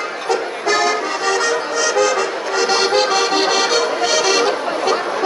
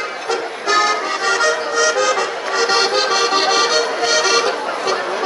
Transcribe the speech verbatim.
(no speech)